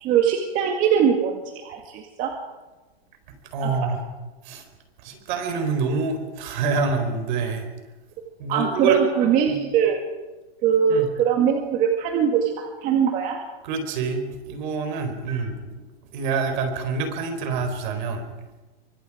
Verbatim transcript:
그 식당 이름이 뭔지 알 수 있어? 어, 식당 이름은 너무 다양한데 아, 그런 그 메뉴를 그 음. 그런 메뉴를 파는 곳이 많다는 거야? 그렇지. 이거는 음, 내가 약간 강력한 힌트를 하나 주자면